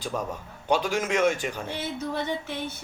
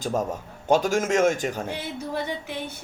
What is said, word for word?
বাবা কতদিন বিয়ে হয়েছে এখানে? এই দু হাজার তেইশ